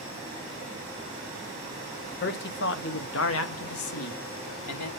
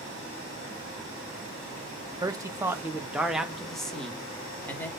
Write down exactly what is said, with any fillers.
First he thought he would dart out into the sea, and then